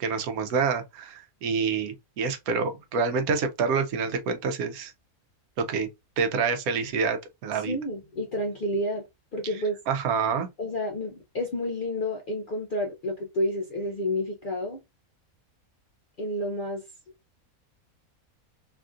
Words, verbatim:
que no somos nada y, y eso, pero realmente aceptarlo al final de cuentas es lo que te trae felicidad en la Sí, vida. y tranquilidad, porque pues, Ajá, o sea, me- es muy lindo encontrar lo que tú dices, ese significado en lo más